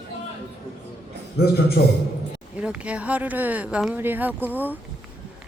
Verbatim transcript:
이렇게 하루를 마무리하고